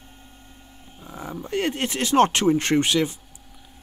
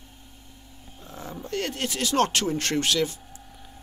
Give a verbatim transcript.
Um, it, it, it's not too intrusive.